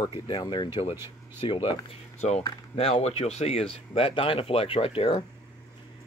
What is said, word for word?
work it down there until it's sealed up. So now what you'll see is that Dynaflex right there.